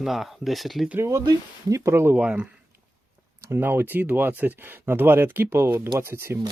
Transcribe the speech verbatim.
на десять літрів води і проливаємо на оці двадцять, на два рядки по двадцять сім метрів.